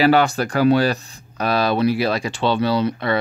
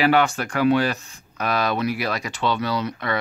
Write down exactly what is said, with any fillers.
standoffs that come with uh, when you get like a twelve millimeter or